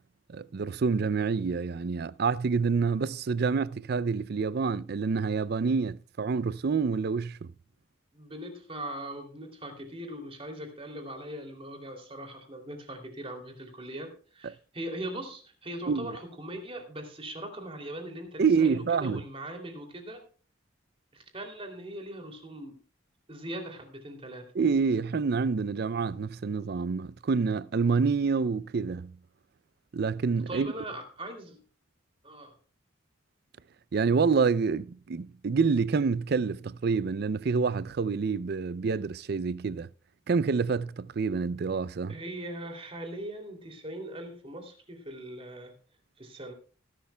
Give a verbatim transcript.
رسوم جامعية يعني أعتقد أنها بس جامعتك هذه اللي في اليابان اللي أنها يابانية تدفعون رسوم ولا وشو؟ بندفع وبندفع كتير، ومش عايزك تقلب عليا المواجع الصراحة، احنا بندفع كتير عن بقية الكليات. هي هي بص، هي تعتبر إيه حكومية، بس الشراكة مع اليابان اللي انت لسه إيه قايله كده فاهمك. والمعامل وكده خلى ان هي ليها رسوم زيادة حبتين تلاتة. إيه حنا عندنا جامعات نفس النظام تكون ألمانية وكذا، لكن طيب انا إيه عايز اه يعني والله قل لي كم تكلف تقريبا، لأنه فيه واحد خوي لي ب- بيدرس شيء زي كذا. كم كلفتك تقريبا الدراسة؟ هي حاليا تسعين ألف مصري في ال- في السنة.